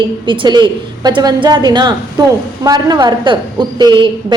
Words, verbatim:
ਪਿਛਲੇ ਪਚਵੰਜਾ ਦਿਨਾਂ ਤੋਂ ਮਰਨ ਵਰਤ ਉੱਤੇ